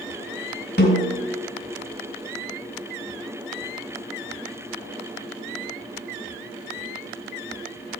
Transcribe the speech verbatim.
(no speech)